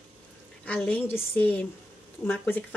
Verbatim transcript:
Além de ser uma coisa que